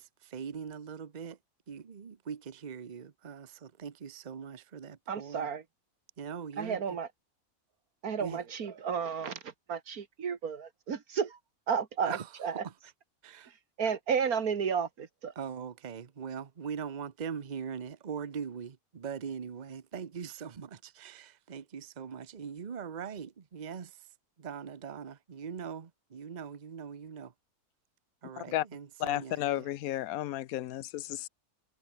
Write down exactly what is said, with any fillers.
fading a little bit. You, we could hear you. Uh, so thank you so much for that. I'm pour. sorry. You know, I had on my, I had on my cheap, um, my cheap earbuds. So I apologize. and and I'm in the office. So. Oh, okay. Well, we don't want them hearing it, or do we? But anyway, thank you so much. Thank you so much. And you are right. Yes, Donna, Donna. You know, you know, you know, you know. All right. And laughing over here. Oh my goodness. This is